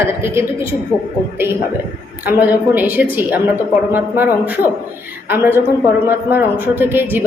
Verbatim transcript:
তাদেরকে কিন্তু কিছু ভোগ করতেই হবে। আমরা যখন এসেছি আমরা তো পরমাত্মার অংশ, আমরা যখন পরমাত্মার অংশ থেকে জীব